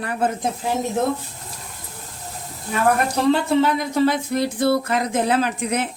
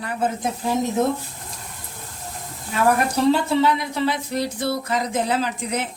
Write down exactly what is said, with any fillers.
ಚೆನ್ನಾಗಿ ಬರುತ್ತೆ ಫ್ರೆಂಡ್. ಇದು ಆವಾಗ ತುಂಬ ತುಂಬ ಅಂದರೆ ತುಂಬ ಸ್ವೀಟ್ಸು ಖಾರದ್ದು ಎಲ್ಲ ಮಾಡ್ತಿದ್ದೆ.